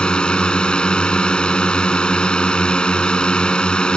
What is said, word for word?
(no speech)